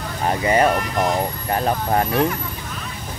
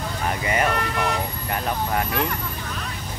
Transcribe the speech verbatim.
à, ghé ủng hộ cá lóc nướng